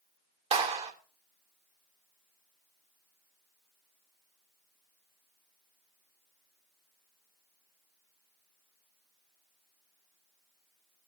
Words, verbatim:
(no speech)